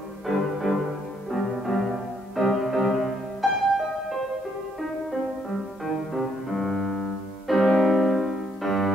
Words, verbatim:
(no speech)